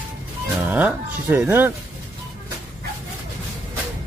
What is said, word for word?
자, 시세는